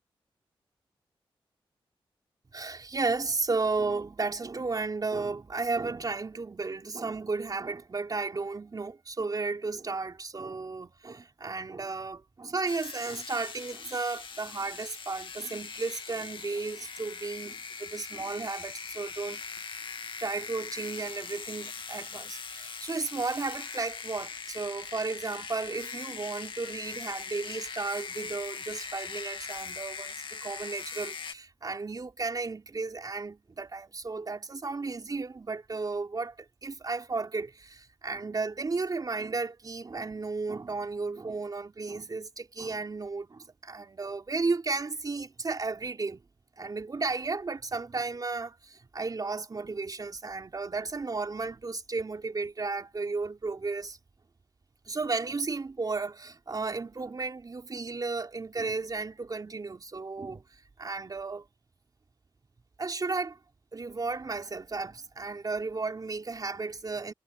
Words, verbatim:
Yes, so that's a true, and uh, I have a trying to build some good habits, but I don't know so where to start. So, and uh, so I guess uh, starting it's uh, the hardest part. The simplest and ways to be with the small habits. So don't try to change and everything at once. So a small habit like what? So for example, if you want to read have daily, start with uh, just five minutes and uh, once become a natural, and you can increase and the time. So that's a sound easy, but uh, what if I forget? And uh, then your reminder keep a note on your phone on places sticky and notes and uh, where you can see it's a everyday and a good idea, but sometime uh, I lost motivations, and uh, that's a normal to stay motivated, track uh, your progress. So when you see impo- uh, improvement, you feel uh, encouraged and to continue. So and uh, uh, should I reward myself apps and uh, reward make a habits uh,